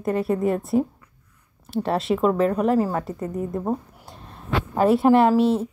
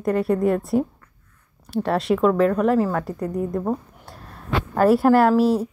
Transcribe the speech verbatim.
রেখে দিয়েছি। এটা শিকড় বের হলে আমি মাটিতে দিয়ে দেব। আর এখানে আমি